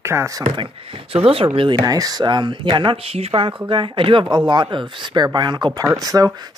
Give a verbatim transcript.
kind of something. So those are really nice. Um, yeah, not a huge Bionicle guy. I do have a lot of spare Bionicle parts, though,